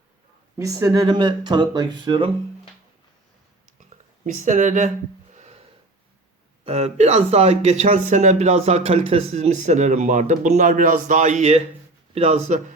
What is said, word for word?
Misnelerimi tanıtmak istiyorum. Misneleri e, biraz daha geçen sene biraz daha kalitesiz misnelerim vardı. Bunlar biraz daha iyi. Biraz